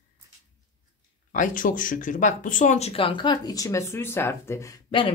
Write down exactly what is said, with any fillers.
Ay çok şükür. Bak bu son çıkan kart içime suyu serpti. Benim